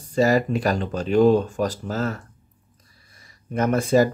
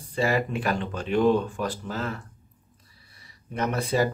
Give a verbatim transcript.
स्याट निकाल्नु पर्यो फर्स्टमा गामा स्याट